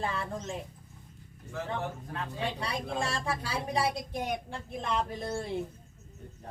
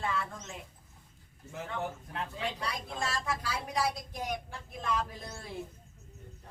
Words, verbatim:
กีฬานั่นแหละสนับสนุนขายกีฬาถ้าขายไม่ได้ก็แจกนักกีฬาไปเลย